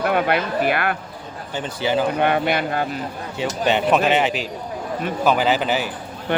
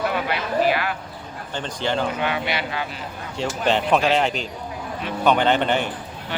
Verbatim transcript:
ถ้าว่าไฟมันเสียไฟมันเสียเนาะแมนครับเกียวแปดห้องเท่าไรไอพี่ห้องไปได้ปันได้เปิ